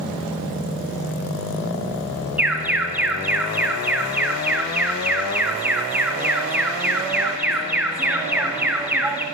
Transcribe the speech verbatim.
(no speech)